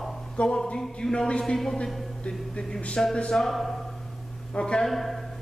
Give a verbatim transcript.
Go up. Do you, do you know these people? Did, did, did you set this up? Okay?